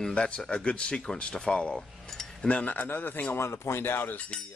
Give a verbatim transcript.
And that's a good sequence to follow. And then another thing I wanted to point out is the